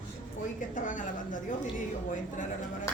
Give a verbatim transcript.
Hoy que estaban alabando a Dios y dijo, voy a entrar a alabar a Dios.